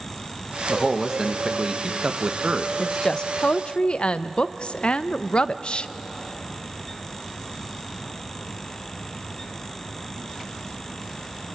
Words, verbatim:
The hole is then quickly heaped up with earth. It's just poetry and books and rubbish.